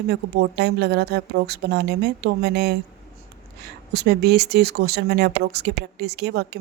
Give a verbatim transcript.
मेरे को बहुत टाइम लग रहा था अप्रोक्स बनाने में, तो मैंने उसमें बीस तीस क्वेश्चन मैंने अप्रोक्स की प्रैक्टिस की है। बाकी